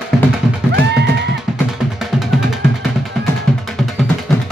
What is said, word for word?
(no speech)